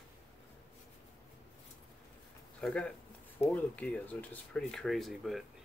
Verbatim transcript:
So I got four Lugias, which is pretty crazy, but